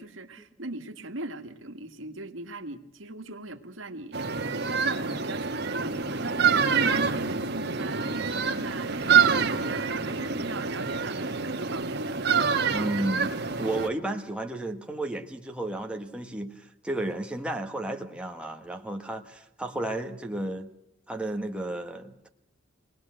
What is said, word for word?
就是那你是全面了解这个明星，就是你看你其实吴奇隆也不算你比较喜欢。我我一般喜欢就是通过演技之后，然后再去分析这个人现在后来怎么样了，然后他他后来这个他的那个